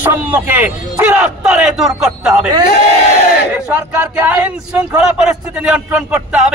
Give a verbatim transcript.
বৈষম্যকে চিরতরে দূর করতে হবে। এই সরকারকে আইন শৃঙ্খলা পরিস্থিতি নিয়ন্ত্রণ করতে হবে।